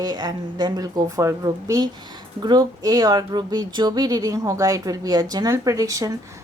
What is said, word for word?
and then we'll go for group B. Group A or group B, जो भी reading होगा, it will be a general prediction.